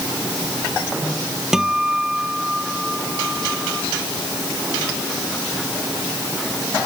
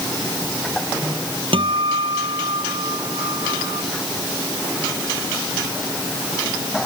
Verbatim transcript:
(no speech)